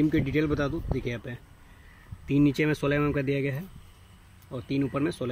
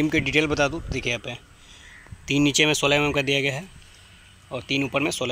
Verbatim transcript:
इनकी डिटेल बता दूँ, देखिए यहाँ पे तीन नीचे में सोलह एम एम का दिया गया है और तीन ऊपर में सोलह